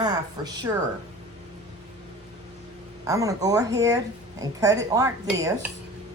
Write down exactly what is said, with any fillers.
Ah, for sure. I'm going to go ahead and cut it like this.